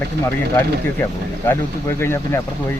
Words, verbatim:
ഇടയ്ക്ക് മറിയും കാല് കുത്തിയൊക്കെയാണ് പോകുന്നത്. കാല് കുത്തി പോയി കഴിഞ്ഞാൽ പിന്നെ അപ്പുറത്ത് പോയി